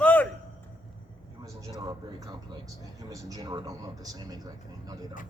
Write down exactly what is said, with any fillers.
Humans in general are very complex, and humans in general don't love the same exact thing. No, they don't.